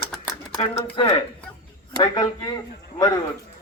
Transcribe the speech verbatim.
ఇక్కడ నుంచే సైకిల్ కి మరియు